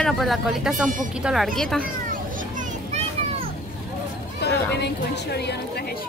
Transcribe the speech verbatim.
Bueno, pues la colita está un poquito larguita. Todos vienen con short y yo no traje short.